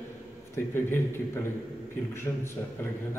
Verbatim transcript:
w tej wielkiej pielgrzymce, pelegrynacji.